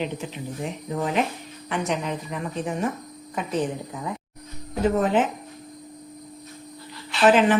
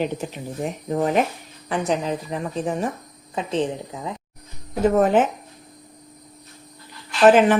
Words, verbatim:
എടുത്തിട്ടുണ്ട്. ഇത് ഇതുപോലെ അഞ്ചെണ്ണം എടുത്തിട്ട് നമുക്കിതൊന്ന് കട്ട് ചെയ്തെടുക്കാവേ. ഇതുപോലെ ഒരെണ്ണം